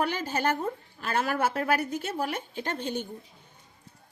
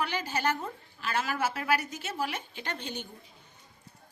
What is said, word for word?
বলে ঢেলা গুড়, আর আমার বাপের বাড়ির দিকে বলে এটা ভেলি গুড়।